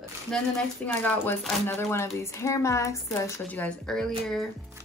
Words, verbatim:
Then the next thing I got was another one of these hair masks that I showed you guys earlier.